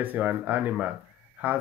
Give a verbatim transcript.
an animal has